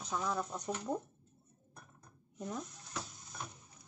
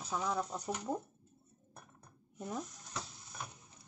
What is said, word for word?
عشان اعرف اصبه هنا.